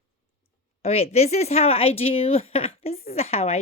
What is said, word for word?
Okay, this is how I do, this is how I